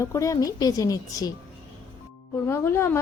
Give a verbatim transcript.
করে আমি ভেজে নিচ্ছি। কোরমাগুলো আমার